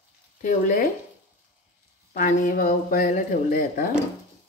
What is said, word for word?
ठेवले, पाणी उकळायला ठेवले. आता